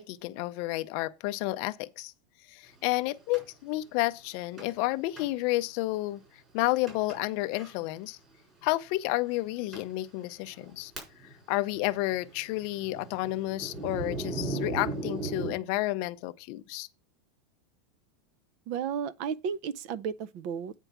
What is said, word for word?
can override our personal ethics. And it makes me question if our behavior is so malleable under influence, how free are we really in making decisions? Are we ever truly autonomous or just reacting to environmental cues? Well, I think it's a bit of both.